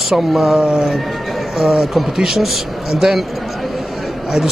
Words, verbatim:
some uh, uh, competitions, and then